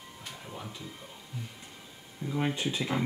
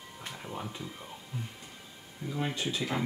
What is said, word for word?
I want to go. I'm going to take a